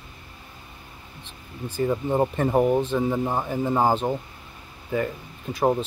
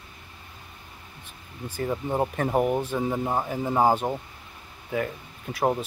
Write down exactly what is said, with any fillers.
You can see the little pinholes in the no in the nozzle that control the